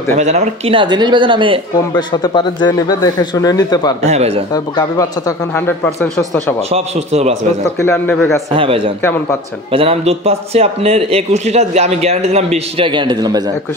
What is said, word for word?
ভাইজান আমরা কিনা জিনিস ভাইজান আমি কম বেশ হতে পারে, যে নেবে দেখে শুনে নিতে পারবে। হ্যাঁ ভাইজান, গাভী বাচ্চা তো এখন হান্ড্রেড পার্সেন্ট সুস্থ সবল, সব সুস্থ সবল আছে ভাইজান। তো ক্লিয়ার নেবে গেছে। হ্যাঁ ভাইজান, কেমন পাচ্ছেন ভাইজান? আমি দুধ পাচ্ছি আপনার একুশ লিটার, আমি গ্যারান্টি দিলাম বিশ লিটার গ্যারান্টি দিলাম ভাইজান। একুশ